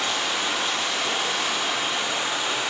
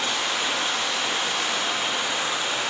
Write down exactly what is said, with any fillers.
(no speech)